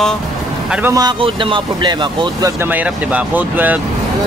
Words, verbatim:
Ano ba mga code na mga problema? Code twelve na mahirap, diba? Code twelve